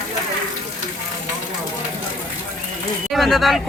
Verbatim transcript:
வந்ததால்